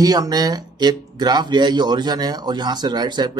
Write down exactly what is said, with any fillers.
ही हमने एक ग्राफ लिया है, ये ओरिजिन है और यहाँ से राइट साइड पे